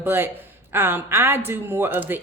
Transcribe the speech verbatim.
but um, I do more of the